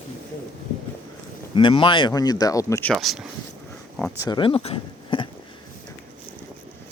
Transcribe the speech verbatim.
Немає його ніде одночасно. Оце ринок.